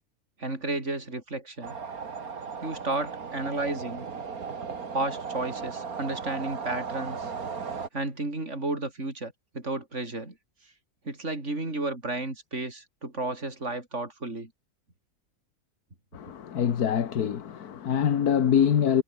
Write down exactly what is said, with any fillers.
encourages reflection. You start analyzing past choices, understanding patterns, and thinking about the future without pressure. It's like giving your brain space to process life thoughtfully. Exactly. And uh, being alone